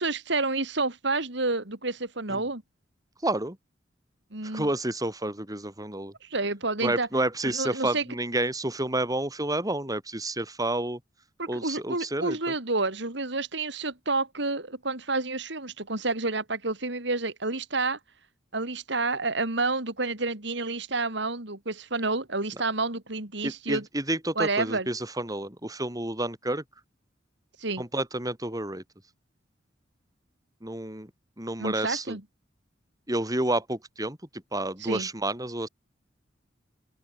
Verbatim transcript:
pessoas que disseram isso são fãs de, do Christopher Nolan? Claro. Hum. Como assim são fãs do Christopher Nolan? Não sei, podem não, é, não é preciso não, ser fã de que... ninguém. Se o filme é bom, o filme é bom. Não é preciso ser fã ou, ou, os, ou os, ser. Os realizadores, os realizadores têm o seu toque quando fazem os filmes. Tu consegues olhar para aquele filme e ver ali está, ali está a mão do Quentin Tarantino, ali está a mão do Christopher Nolan, ali está a mão do Clint Eastwood. E, e, e digo-te outra whatever. coisa do Christopher Nolan. O filme o Dunkirk, Sim. completamente overrated. Não, não, não merece... Gostaste? Eu vi-o há pouco tempo, tipo há duas Sim. semanas ou